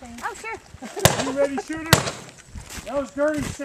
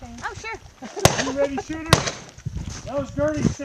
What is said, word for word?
Oh, sure. You ready, shooter? That was dirty.